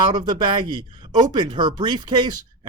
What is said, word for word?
out of the baggie, opened her briefcase,